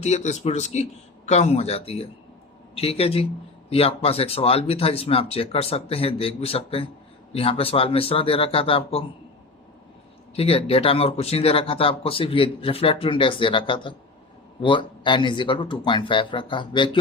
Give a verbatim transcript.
है तो स्पीड उसकी कम हो जाती है। ठीक है जी, ये आपके पास एक सवाल भी था जिसमें आप चेक कर सकते हैं, देख भी सकते हैं। यहाँ पे सवाल में इस तरह दे रखा था आपको, ठीक है, डेटा में और कुछ नहीं दे रखा था आपको, सिर्फ ये रिफ्लेक्टिव इंडेक्स दे रखा था, वो N is equal to two point five रखा। वैक्यूम